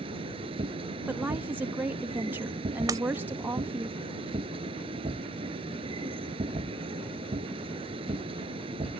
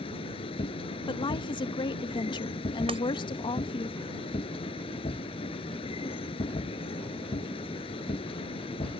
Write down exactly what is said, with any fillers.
But life is a great adventure, and the worst of all fears